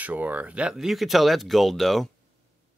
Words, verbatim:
Sure. That you could tell that's gold though.